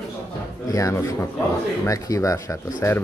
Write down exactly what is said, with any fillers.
Jánosnak a meghívását a szervezőnek.